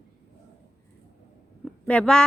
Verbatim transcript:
แบบว่า